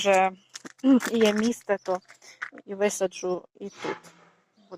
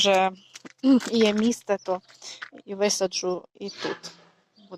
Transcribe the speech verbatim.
вже є місце, то і висаджу і тут.